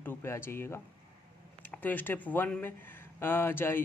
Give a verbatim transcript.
To पे आ जाइएगा। तो स्टेप वन में जाइए